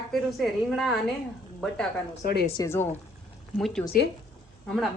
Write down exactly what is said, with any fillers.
કર્યું છે રીંગણા અને બટાકાનું સડે છે, જો મૂક્યું છે હમણાં